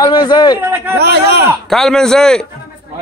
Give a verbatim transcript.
Cálmense. Cálmense.